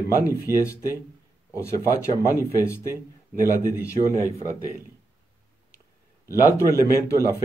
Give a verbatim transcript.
manifieste o se faccia manifeste nella dedizione ai fratelli. L'altro elemento è la fede